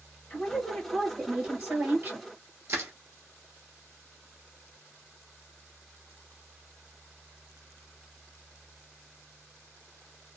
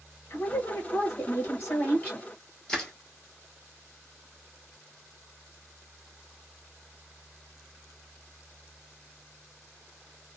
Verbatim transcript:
I wondered what it was that made him so anxious.